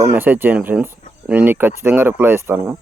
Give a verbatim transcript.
Message చేయండి friends, నేను నీకు ఖచ్చితంగా రిప్లై ఇస్తాను.